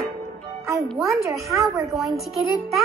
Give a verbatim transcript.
I wonder how we're going to get it back.